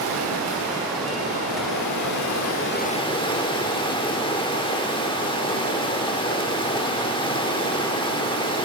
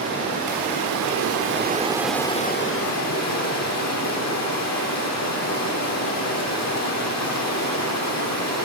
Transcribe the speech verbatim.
(no speech)